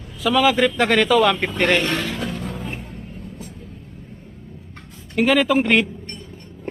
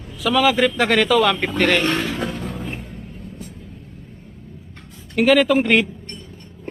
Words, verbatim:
Sa mga grip na ganito, one fifty rin. Yung ganitong grip,